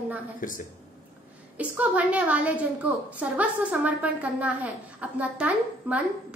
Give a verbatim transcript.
करना है। फिर से इसको भरने वाले जन को सर्वस्व समर्पण करना है, अपना तन मन